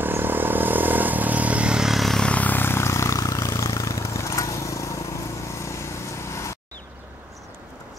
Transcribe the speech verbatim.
(no speech)